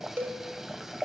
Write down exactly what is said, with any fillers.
(no speech)